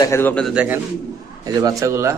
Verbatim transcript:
দেখা দেবো আপনাদের, দেখেন এই যে বাচ্চাগুলা